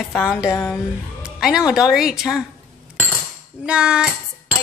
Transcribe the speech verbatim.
I found them. Um, I know, a dollar each, huh? Not.